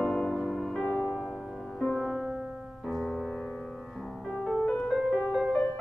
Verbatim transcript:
(no speech)